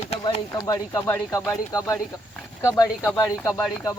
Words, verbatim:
kabaddi kabaddi kabaddi kabaddi kabaddi kabaddi kabaddi kabaddi kabaddi